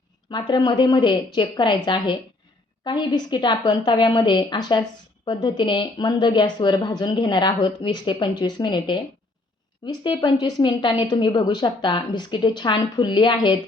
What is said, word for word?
मात्र मध्ये मध्ये चेक करायचं आहे. काही बिस्किट आपण तव्यामध्ये अशाच पद्धतीने मंद गॅसवर भाजून घेणार आहोत वीस ते पंचवीस मिनिटे. वीस ते पंचवीस मिनिटांनी तुम्ही बघू शकता बिस्किटे छान फुलली आहेत